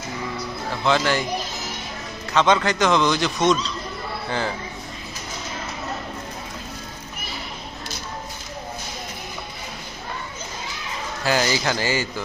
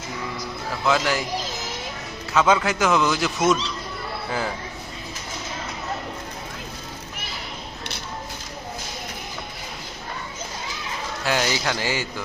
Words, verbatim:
হয় নাই, খাবার খাইতে হবে, ওই যে ফুড। হ্যাঁ হ্যাঁ এইখানে, এই তো